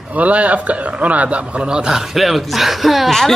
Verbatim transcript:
والله أفكار عنا هذا مخلنا هذا كلامك